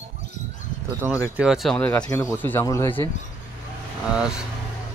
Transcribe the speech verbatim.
তো তোমরা দেখতে পাচ্ছ আমাদের গাছে কিন্তু প্রচুর জামরুল হয়েছে। আর